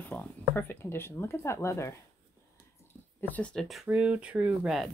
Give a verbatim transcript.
Perfect condition. Look at that leather. It's just a true, true red.